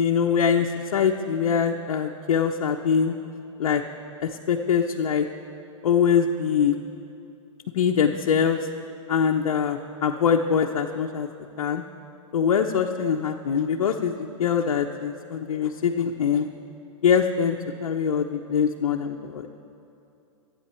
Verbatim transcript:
You know, we are in society where uh, girls are being like expected to like always be be themselves and uh, avoid boys as much as they can. So when such thing happen, because it's the girl that is on the receiving end, girls tend to carry all the blames more than boys.